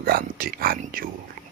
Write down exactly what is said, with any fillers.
ganti Angiolo.